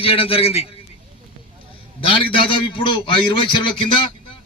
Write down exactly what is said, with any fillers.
చేయడం జరిగింది. దానికి దాదాపు ఇప్పుడు ఆ ఇరవై చెరువుల కింద